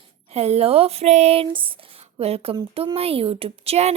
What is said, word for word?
Hello friends, welcome to my YouTube channel.